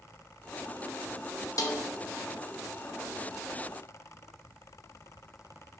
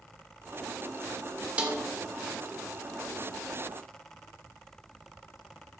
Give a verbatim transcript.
(no speech)